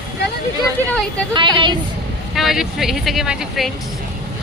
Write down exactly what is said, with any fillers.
hi guys, हे माझे हे सगळे माझे फ्रेंड्स